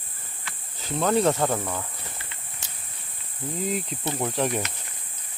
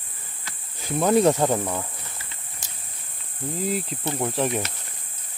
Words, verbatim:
희만이가 살았나? 이 깊은 골짜기에